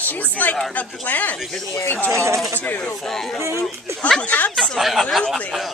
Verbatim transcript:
She's like a blend between the two. Oh, absolutely.